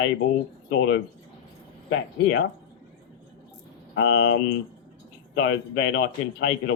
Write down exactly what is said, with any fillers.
Cable sort of back here, um, so that I can take it